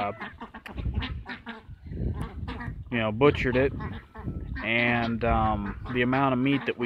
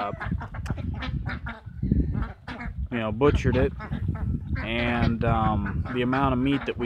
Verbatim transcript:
uh, you know, butchered it, and um, the amount of meat that we